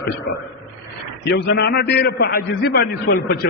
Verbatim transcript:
یو زنانه ډېر په عاجزي باندې سول پچ